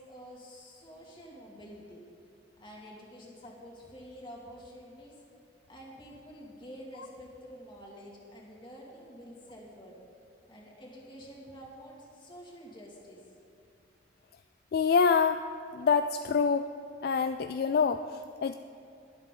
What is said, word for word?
uh, social mobility, and education supports fair opportunities, and people gain respect through knowledge, and learning builds self-worth, and education promotes social justice. Yeah, that's true. And you know,